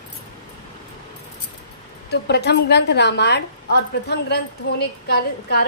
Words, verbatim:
तो प्रथम ग्रंथ रामायण और प्रथम ग्रंथ होने के कारण